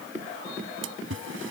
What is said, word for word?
(no speech)